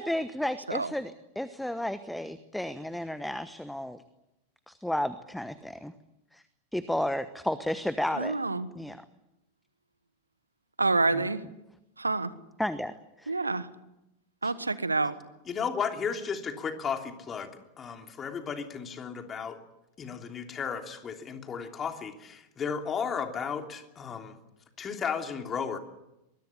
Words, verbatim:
big, like, it's a, it's a, like a thing, an international club kind of thing. People are cultish about it. Oh. Yeah. Oh, are they? Huh. Kinda. Yeah. I'll check it out. You know what? Here's just a quick coffee plug um, for everybody concerned about, you know, the new tariffs with imported coffee. There are about um, two thousand growers